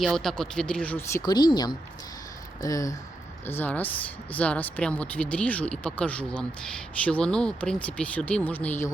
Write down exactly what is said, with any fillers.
Я отак от відріжу ці коріння. Е, зараз, зараз прямо от відріжу і покажу вам, що воно, в принципі, сюди можна його